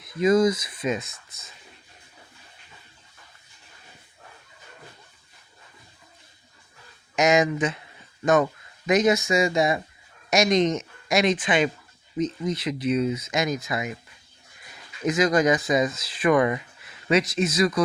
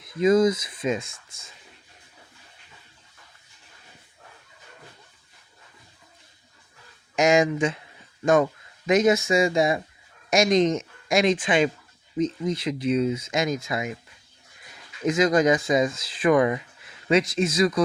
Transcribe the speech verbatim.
Use fists. And no, they just said that any any type we, we should use, any type. Izuku just says, sure. Which Izuku